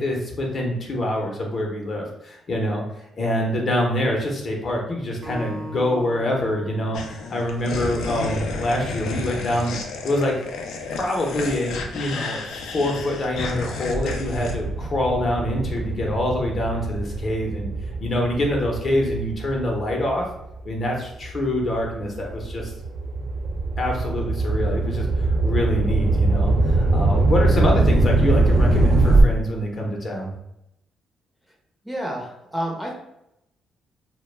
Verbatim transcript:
It's within two hours of where we live, you know, and down there, it's just state park. You can just kinda go wherever, you know. I remember, um, last year we went down it was, like, probably a, you know, four foot diameter hole that you had to crawl down into to get all the way down to this cave, and, you know, when you get into those caves and you turn the light off, I mean, that's true darkness. That was just absolutely surreal. It was just really neat, you know. Uh, what are some other things, like, you like to recommend for friends when they come to town? Yeah, um, I